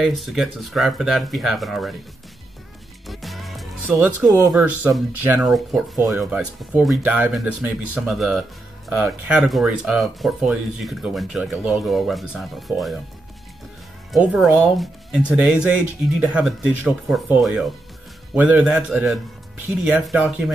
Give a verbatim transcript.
So get subscribed for that if you haven't already. So let's go over some general portfolio advice before we dive into maybe some of the uh, categories of portfolios you could go into, like a logo or web design portfolio. Overall, in today's age, you need to have a digital portfolio, whether that's a P D F document,